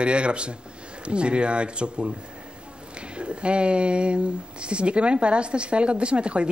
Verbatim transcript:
περιέγραψε η ναι. κυρία Κιτσοπούλου. Ε, στη συγκεκριμένη παράσταση θα έλεγα ότι δεν συμμετέχω